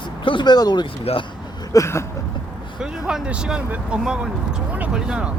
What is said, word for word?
평소배가 모르겠습니다. 편집하는데 시간은 엄마가 좀 오래 걸리잖아.